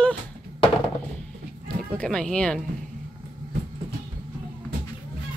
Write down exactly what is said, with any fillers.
Like, look at my hand.